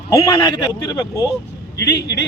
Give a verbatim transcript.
ಅವಮಾನ ಆಗುತ್ತೆ ಗೊತ್ತಿರಬೇಕು. ಇಡೀ ಇಡೀ